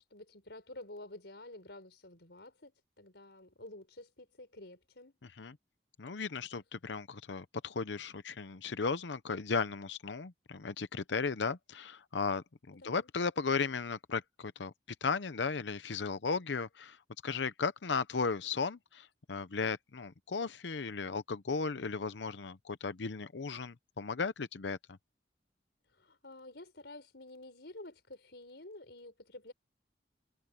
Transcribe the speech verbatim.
Чтобы температура была в идеале градусов двадцать, тогда лучше спится и крепче. Мгм. Ну, видно, что ты прям как-то подходишь очень серьезно к идеальному сну, прям эти критерии, да. А, ну, давай Да. тогда поговорим именно про какое-то питание, да, или физиологию. Вот скажи, как на твой сон э, влияет, ну, кофе или алкоголь, или, возможно, какой-то обильный ужин? Помогает ли тебе это? А, Я стараюсь минимизировать кофеин и употреблять